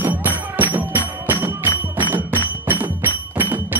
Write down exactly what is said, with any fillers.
(no speech)